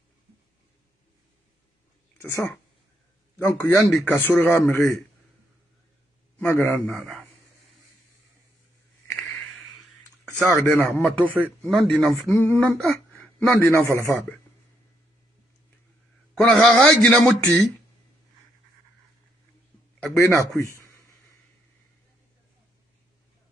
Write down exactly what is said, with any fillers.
C'est ça. Donc, il y a des cassoleras amérés. Ma grande nana. Ça a donné un matofe. Non, dinam, non, non, dinam falafabe. Quand on a gina moti, agbe na kui.